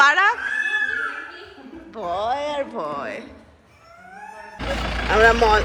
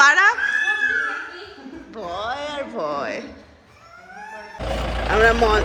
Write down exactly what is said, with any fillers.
পারাক ভয় আর ভয়। আমরা মল